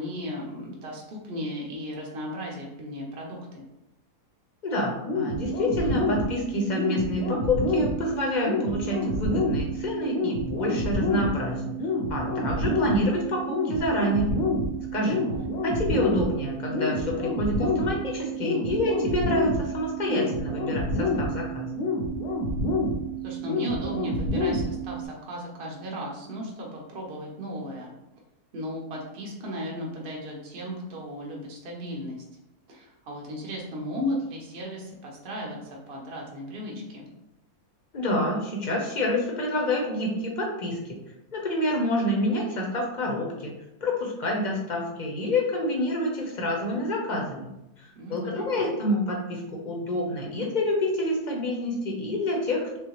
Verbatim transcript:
они м, доступнее и разнообразнее продукты. Да, а, действительно, подписки и совместные покупки позволяют получать выгодные цены и больше разнообразия, а также планировать покупки заранее. Скажи, а тебе удобнее, когда все приходит автоматически, или тебе нравится самостоятельно выбирать состав заказа? Слушай, ну мне удобнее выбирать состав заказа каждый раз, ну, чтобы пробовать новое. Ну, подписка, наверное, подойдет тем, кто любит стабильность. А вот интересно, могут ли сервисы подстраиваться под разные привычки? Да, сейчас сервисы предлагают гибкие подписки. Например, можно менять состав коробки, пропускать доставки или комбинировать их с разовыми заказами. М, Благодаря здорово. этому подписку удобно и для любителей стабильности, и для тех, кто